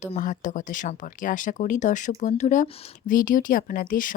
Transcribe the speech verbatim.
মাহাত্ম্য কথা সম্পর্কে। আশা করি দর্শক বন্ধুরা ভিডিওটি আপনাদের